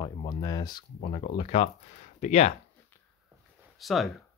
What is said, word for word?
One there's one I've got to look up. But yeah, so